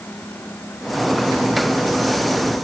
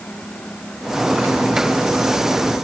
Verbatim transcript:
(no speech)